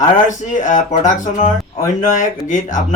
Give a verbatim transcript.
R R C প্ৰডাকশ্যনৰ অন্য এক গীত আপোনাৰ